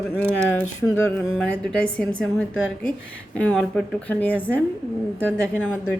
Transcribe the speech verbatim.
সুন্দর, মানে দুটাই সেম সেম হয়তো আর কি, অল্প একটু খালি আছে। তো দেখেন আমার দইটা